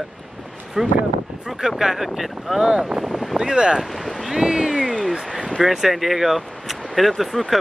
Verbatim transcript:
Fruit Cup, Fruit Cup got hooked it up. Look at that. Jeez. If you're in San Diego, hit up the Fruit Cup.